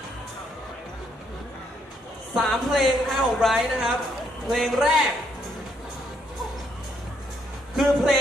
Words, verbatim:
สามเพลงนะของไบรท์นะครับเพลงแรกคือเพลง